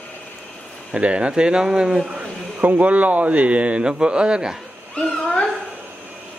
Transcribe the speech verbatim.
Để nó thế nó không có lo gì nó vỡ hết cả.